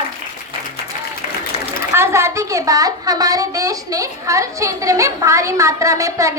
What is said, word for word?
आजादी के बाद हमारे देश ने हर क्षेत्र में भारी मात्रा में प्रगति